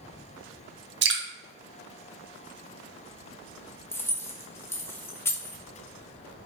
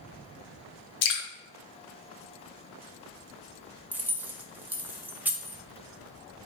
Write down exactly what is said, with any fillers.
(no speech)